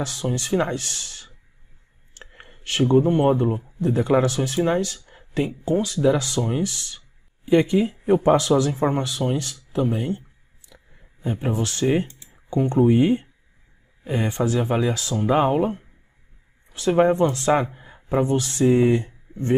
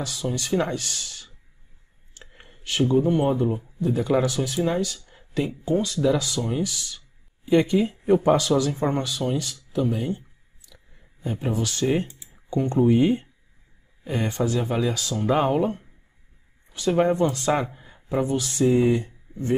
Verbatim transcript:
Declarações finais. Chegou no módulo de declarações finais, tem considerações, e aqui eu passo as informações também, né, para você concluir, é, fazer a avaliação da aula. Você vai avançar para você ver